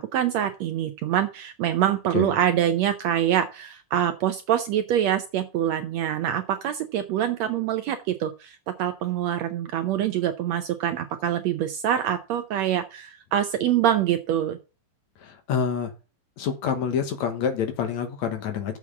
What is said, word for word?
bukan saat ini, cuman memang perlu Oke. adanya kayak, eee, pos-pos gitu ya setiap bulannya. Nah, apakah setiap bulan kamu melihat gitu, total pengeluaran kamu dan juga pemasukan, apakah lebih besar atau kayak, eee, seimbang gitu? Eee, suka melihat, suka enggak, jadi paling aku kadang-kadang aja